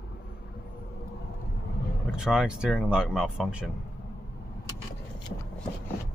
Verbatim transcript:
Electronic steering lock malfunction.